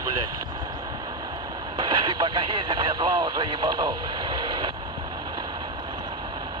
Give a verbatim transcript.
Блять. Ты пока едешь, я два уже ебанул.